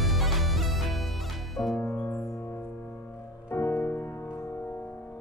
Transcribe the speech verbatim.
(no speech)